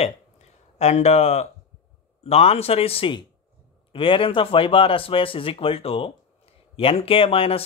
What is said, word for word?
And uh, the answer is C. Variance of y bar s by s is equal to nk minus